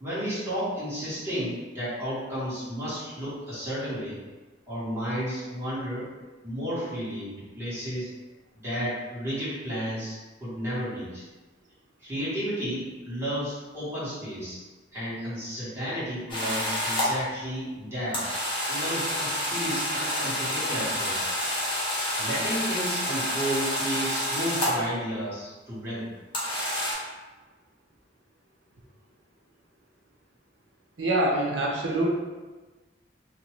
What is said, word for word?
When we stop insisting that outcomes must look a certain way, our minds wander more freely into places that rigid plans could never reach. Creativity loves open space, and uncertainty provides exactly that, even if it feels uncomfortable at first. Letting things unfold creates room for ideas to breathe. Yeah, I mean, absolute.